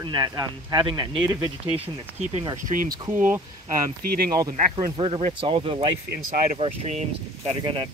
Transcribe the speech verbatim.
That um, having that native vegetation that's keeping our streams cool, um, feeding all the macroinvertebrates, all the life inside of our streams that are going to